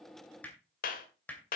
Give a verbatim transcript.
(no speech)